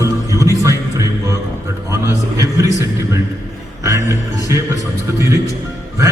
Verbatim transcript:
unifying framework that honors every sentiment and shape a Sanskriti rich